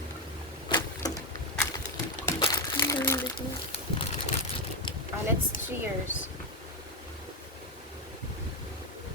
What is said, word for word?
Oh, let's cheers.